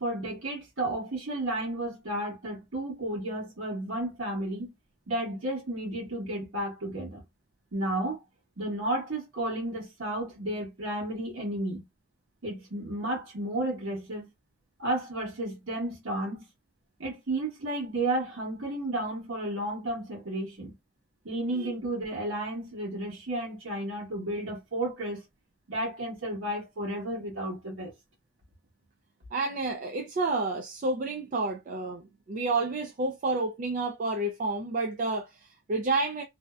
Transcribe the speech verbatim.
For decades, the official line was that the two Koreas were one family that just needed to get back together. Now, the North is calling the South their primary enemy. It's much more aggressive, us versus them stance. It feels like they are hunkering down for a long term separation, leaning into their alliance with Russia and China to build a fortress that can survive forever without the West. And uh, it's a sobering thought. Uh, we always hope for opening up or reform, but the regime